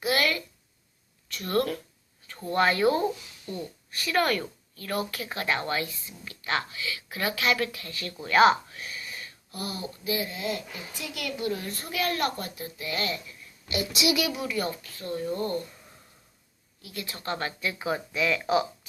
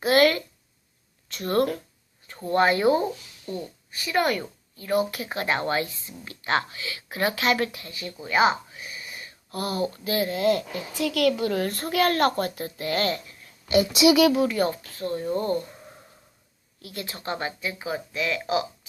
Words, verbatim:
댓글 중 좋아요, 오, 싫어요 이렇게가 나와 있습니다. 그렇게 하면 되시고요. 어, 오늘은 액체괴물을 소개하려고 했는데 액체괴물이 없어요. 이게 제가 만든 건데 어